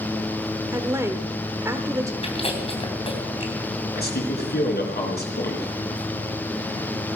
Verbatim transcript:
Headline, activity. I speak with feeling upon this point.